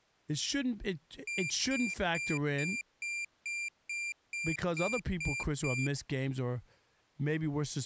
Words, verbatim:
It shouldn't. It it shouldn't factor in because other people, Chris, who have missed games or maybe were suspended.